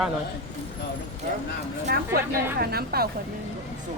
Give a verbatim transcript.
หน่อยน้ำขวดหนึ่งค่ะน้ำเปล่าขวดหนึ่ง